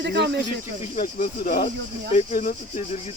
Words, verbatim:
Bir de kalmaya çalışıyorum. Çıkış bak nasıl rahat. Efe nasıl tedirgin.